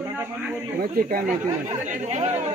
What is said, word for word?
मच्छी काय माहिती नाही.